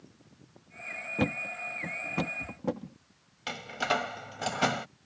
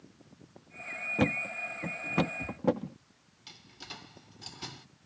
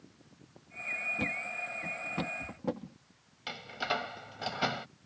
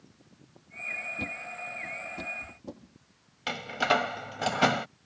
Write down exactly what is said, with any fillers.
(no speech)